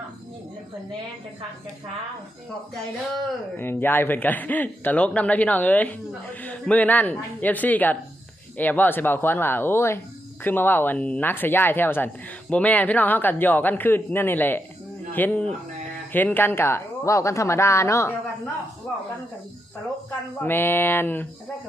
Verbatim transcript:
เพิ่นแน่จะขังจะค้าขอบใจเด้อยายเพิ่นกันตลกนำได้พี่น้องเอ้ยมื้อนั้น เอฟ ซี ก็แอบเว้าใส่เบาควันว่าโอ้ยคือมาเว้าอันนักใส่ยายแท้ว่าซั่นบ่แม่นพี่น้องเฮาก็หยอกกันคือนั่นนี่แหละเห็นเห็นกันก็เว้ากันธรรมดาเนาะเดียวกันเนาะเว้ากันกันตลกกันแม่น